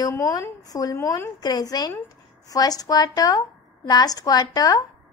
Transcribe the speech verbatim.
new moon, full moon, crescent, first quarter, last quarter,